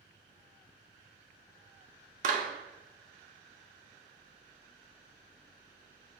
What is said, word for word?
(no speech)